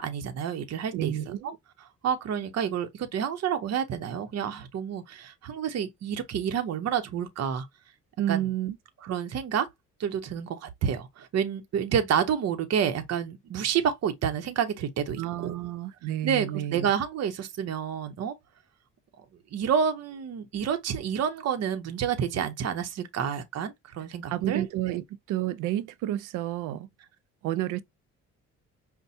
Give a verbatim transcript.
아니잖아요, 일을 할 때 있어서. 네. 아 그러니까 이걸 이것도 향수라고 해야 되나요? 그냥 아 너무 '한국에서 이 이렇게 일하면 얼마나 좋을까.' 약간 음. 그런 생각들도 드는 것 같아요. 웬 왜 그러니까 나도 모르게 약간 무시받고 있다는 생각이 들 때도 있고. 아 네. 그래서 네네. '내가 한국에 있었으면 어 어 이런 이렇지 이런 거는 문제가 되지 않지 않았을까.' 약간 그런 생각들? 아무래도 네. 이것도 네이티브로서 언어를